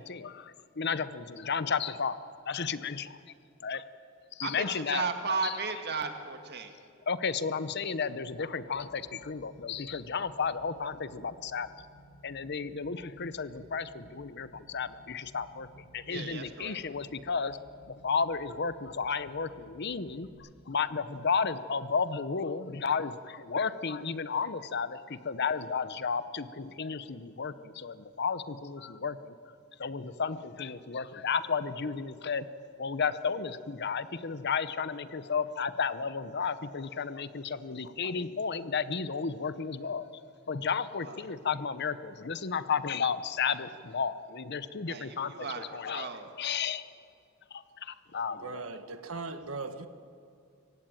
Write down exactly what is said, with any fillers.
fifteen. I mean, not John fourteen, John chapter five. That's what you mentioned, right? You I mentioned that. John five and John fourteen. Okay, so what I'm saying that there's a different context between both of those, because John five, the whole context is about the Sabbath. And then they, they literally criticized Christ for doing the miracle on the Sabbath. You should stop working. And his yeah, vindication was because the Father is working, so I am working. Meaning, my, the, God is above the rule. God is working even on the Sabbath because that is God's job to continuously be working. So if the Father's continuously working, so was the Son continuously working. That's why the Jews even said, well, we got to stone this guy because this guy is trying to make himself at that level of God because he's trying to make himself a indicating point that he's always working as well. But John fourteen is talking about miracles. And this is not talking about Sabbath law. I mean, there's two different contexts going on. Nah, bro, the con, bro, if you